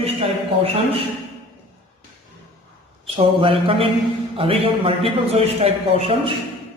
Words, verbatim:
type questions. So welcoming revision multiple choice type questions